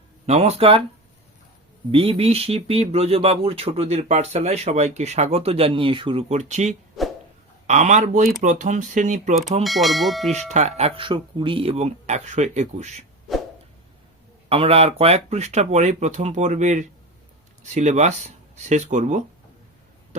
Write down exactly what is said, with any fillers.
নমস্কার, বিবিসিপি ব্রজবাবুর ছোটদের পাঠশালায় সবাইকে স্বাগত জানিয়ে শুরু করছি আমার বই প্রথম শ্রেণী প্রথম পর্ব পৃষ্ঠা একশো কুড়ি এবং একশো একুশ। আমরা আর কয়েক পৃষ্ঠা পরে প্রথম পর্বের সিলেবাস শেষ করব। তো